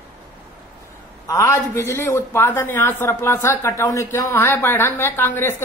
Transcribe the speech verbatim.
आज बिजली उत्पादन यहाँ सरप्लस है, कटौती क्यों है? बैठक में कांग्रेस